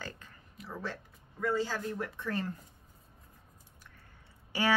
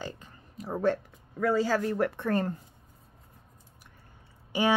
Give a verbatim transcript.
like, or whip, really heavy whipped cream. And